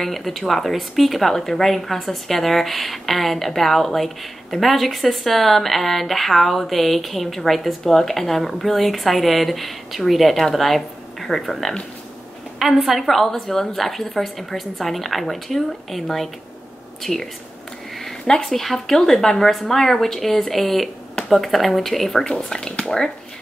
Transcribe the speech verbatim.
The two authors speak about like their writing process together and about like the magic system and how they came to write this book, and I'm really excited to read it now that I've heard from them. And the signing for All of Us Villains was actually the first in-person signing I went to in like two years. Next we have Gilded by Marissa Meyer, which is a book that I went to a virtual signing for.